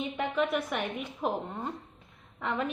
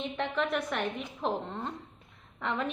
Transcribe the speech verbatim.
ตาก็จะใส่วิกผมวันนี้